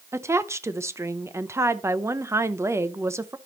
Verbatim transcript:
Attached to the string and tied by one hind leg was a frog.